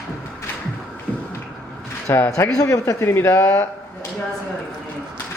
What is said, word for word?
자, 자기소개 부탁드립니다. 네, 안녕하세요. 이번에